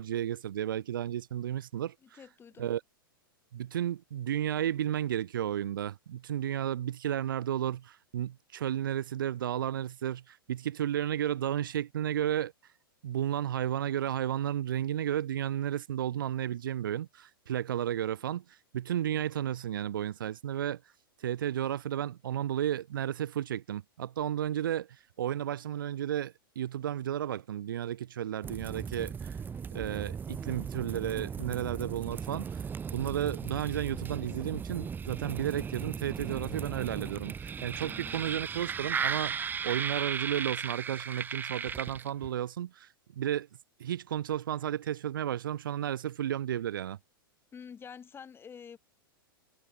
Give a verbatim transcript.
Vegas'ır diye belki daha önce ismini duymuşsundur. Evet, evet duydum. Ee, bütün dünyayı bilmen gerekiyor o oyunda. Bütün dünyada bitkiler nerede olur, n- çöl neresidir, dağlar neresidir, bitki türlerine göre, dağın şekline göre, bulunan hayvana göre, hayvanların rengine göre dünyanın neresinde olduğunu anlayabileceğim bir oyun. Plakalara göre falan. Bütün dünyayı tanıyorsun yani bu oyun sayesinde ve T R T coğrafyada ben ondan dolayı neredeyse full çektim. Hatta ondan önce de oyuna başlamadan önce de YouTube'dan videolara baktım. Dünyadaki çöller, dünyadaki e, iklim türleri nerelerde bulunur falan. Bunları daha önceden YouTube'dan izlediğim için zaten bilerek girdim. T R T coğrafyayı ben öyle hallediyorum. Yani çok bir konu üzerine çalışmadım ama oyunlar aracılığıyla olsun, arkadaşlarımla ettiğim sohbetlerden falan dolayı olsun. Bir de hiç konu çalışmadan sadece test çözmeye başladım. Şu anda neredeyse fullliyorum diyebilir yani. Hmm, yani sen e,